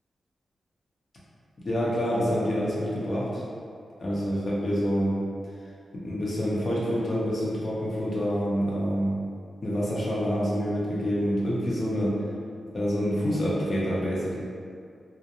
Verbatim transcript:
Ja, klar, das haben die alles mitgebracht. Also ich habe hier so ein bisschen Feuchtfutter, ein bisschen Trockenfutter, ähm, eine Wasserschale haben sie mir mitgegeben und irgendwie so eine, äh, so einen Fußabtreter, basically.